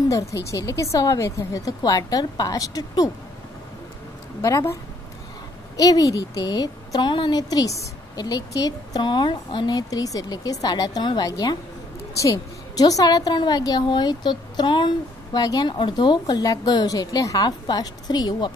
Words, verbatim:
પંદર થઈ છે એટલે કે સવા બે થશે તો ક્વાર્ટર પાસ્ટ ટુ, બરાબર. એવી રીતે ત્રણ અને ત્રીસ એટલે કે ત્રણ અને ત્રીસ એટલે કે સાડા ત્રણ વાગ્યા છે. જો સાડા ત્રણ વાગ્યા હોય તો ત્રણ વાગ્યાનો અડધો કલાક ગયો છે એટલે હાફ પાસ્ટ થ્રી એવું